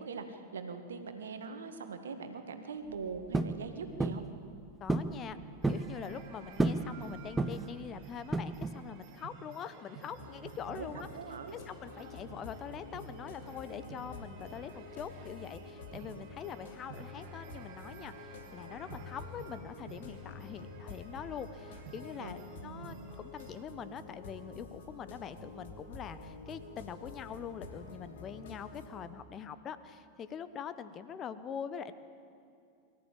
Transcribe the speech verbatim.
Nghĩa là lần đầu tiên bạn nghe nó xong rồi cái bạn có cảm thấy buồn hay là dai dứt gì không? Có nha, kiểu như là lúc mà mình nghe xong mà mình đang đang, đang đi làm thêm á bạn, cái xong là mình khóc luôn á, mình khóc ngay cái chỗ đó luôn á. Cái xong mình phải chạy vội vào toilet đó, mình nói là thôi để cho mình vào toilet một chút kiểu vậy. Tại vì mình thấy là bài thao hát đó như mình nói nha, là nó rất là thấm với mình ở thời điểm hiện tại hiện thời điểm đó luôn. Kiểu như là nó cũng tâm trạng với mình á, tại vì người yêu cũ của mình đó bạn, tụi mình cũng là cái tình đầu của nhau luôn, là tụi mình quen nhau cái thời mà học đại học đó. Thì cái lúc đó tình cảm rất là vui, với lại